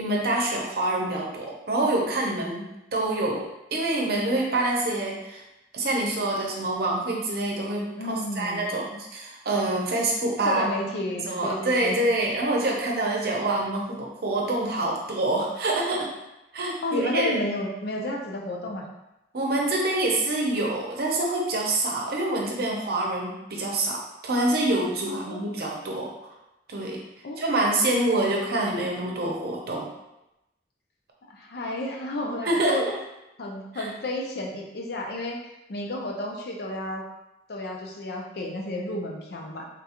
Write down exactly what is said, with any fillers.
你们大学华人比较多，然后有看你们都有，因为你们都会办那些像你说的什么晚会之类，都会 post 在那种呃 Facebook 社交啊媒体，什么，对对对对，然后我就有看到，就觉得哇，你们活活动好多，哦，你们那里没有没有这样子的活动啊？我们这边也是有，但是会比较少，因为我们这边华人比较少，突然是有族的会比较多，对，就哦，蛮羡慕的，就看你们有那么多活动。还好啦，就很很费钱一一下，因为每个活动去都要都要就是要给那些入门票嘛。